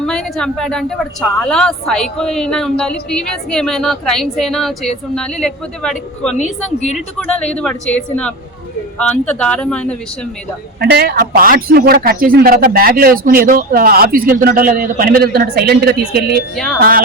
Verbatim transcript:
అమ్మాయిని చంపాడంటే వాడు చాలా సైకో అయినా ఉండాలి, ప్రీవియస్ గా ఏమైనా క్రైమ్స్ అయినా చేసి ఉండాలి, లేకపోతే వాడికి కనీసం గిల్ట్ కూడా లేదు వాడు చేసిన అంత దారుణమైన విషయం మీద. అంటే ఆ పార్ట్స్ ను కూడా కట్ చేసిన తర్వాత బ్యాగ్ లో వేసుకుని ఏదో ఆఫీస్కి వెళ్తున్నట్టు లేదా ఏదో పని మీద వెళ్తున్నట్టు సైలెంట్ గా తీసుకెళ్లి